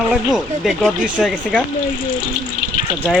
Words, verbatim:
লাগবো দেখ গদৃশ্য হয়ে গেছে গা। যাই